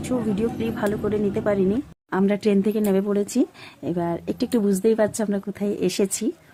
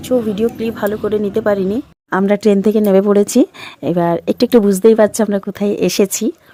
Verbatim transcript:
কিছু video clip ভালো করে নিতে পারিনি। আমরা ট্রেন থেকে নেমে পড়েছি, এবার একটু একটু বুঝতেই পারছি আমরা কোথায় এসেছি।